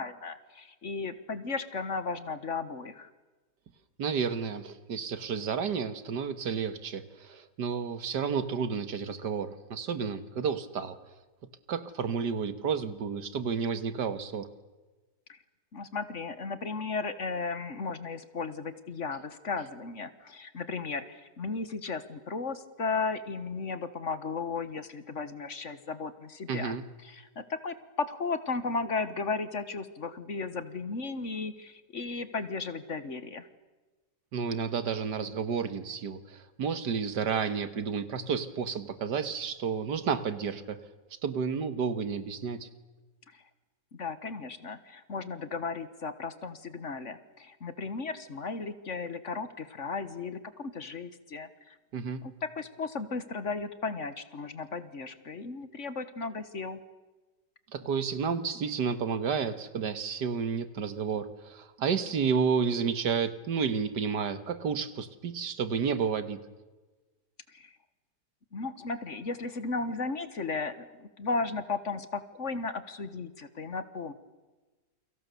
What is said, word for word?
И поддержка, она важна для обоих. Наверное, если решить заранее, становится легче. Но все равно трудно начать разговор, особенно когда устал. Вот как формулировать просьбы, чтобы не возникало ссор? Ну, смотри, например, э, можно использовать я-высказывание. Например, «Мне сейчас непросто, и мне бы помогло, если ты возьмешь часть забот на себя». Мгм. Э, Такой подход, он помогает говорить о чувствах без обвинений и поддерживать доверие. Ну, иногда даже на разговор нет сил. Можно ли заранее придумать простой способ показать, что нужна поддержка, чтобы, ну, долго не объяснять? Да, конечно, можно договориться о простом сигнале. Например, смайлике или короткой фразе или каком-то жесте. Мгм. Вот такой способ быстро дает понять, что нужна поддержка и не требует много сил. Такой сигнал действительно помогает, когда сил нет на разговор. А если его не замечают, ну или не понимают, как лучше поступить, чтобы не было обид? Ну, смотри, если сигнал не заметили, важно потом спокойно обсудить это и напомнить